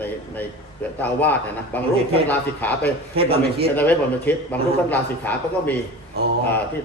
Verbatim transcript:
ในในเจ้าอาวาสเนี่ยนะบางรูปท่านลาสิกขาไปเทศบรรพชิตในเวทบรรพชิตบางรูปท่านลาสิกขาก็มีที่